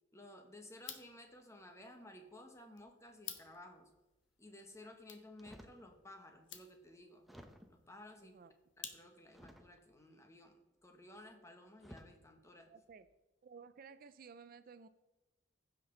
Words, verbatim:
Los de cero a cien metros son abejas, mariposas, moscas y escarabajos. Y de cero a quinientos metros los pájaros, es lo que te digo. Los pájaros sí, creo que la misma altura que un avión. Gorriones, palomas y aves cantoras. Okay. ¿Vos crees que si yo me meto en un